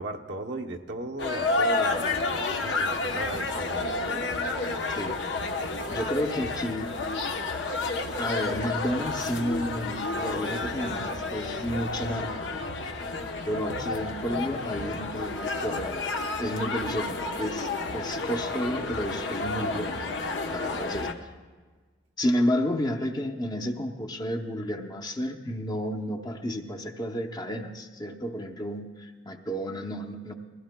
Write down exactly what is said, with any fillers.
robar todo y de todo. Sí. Yo creo que aquí, a ver, Madonna sí, es mucha, pero aquí en Colombia hay un es muy delicioso, es, es costoso, pero es muy bueno para francés. Sin embargo, fíjate que en ese concurso de Burger Master no, no participa esa clase de cadenas, ¿cierto? Por ejemplo, McDonald's, no, no, no